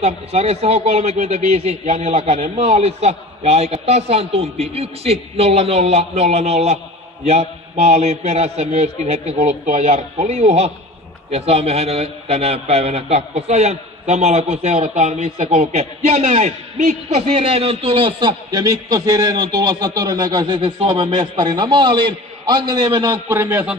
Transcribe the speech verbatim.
Sarjassa H kolmekymmentäviisi, Jani Lakanen maalissa ja aika tasan tunti yksi, nolla nolla nolla nolla ja maaliin perässä myöskin hetken kuluttua Jarkko Liuha ja saamme hänelle tänään päivänä kakkosajan samalla kun seurataan missä kulkee. Ja näin, Mikko Sirén on tulossa ja Mikko Sirén on tulossa todennäköisesti Suomen mestarina maaliin. Angeniemen ankkurimies on